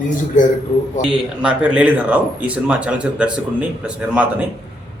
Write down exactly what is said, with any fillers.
Music director. నా పేరు లేలిధర్రావు. ఈ సినిమా చలనచిత్ర దర్శకుడిని ప్లస్ నిర్మాతని.